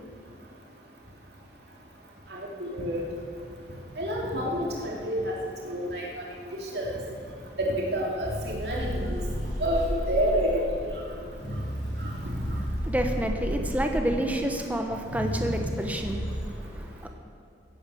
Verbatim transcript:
I would I love how each country has its own iconic dishes that become uh, synonymous uh, with their identity. Definitely, it's like a delicious form of cultural expression.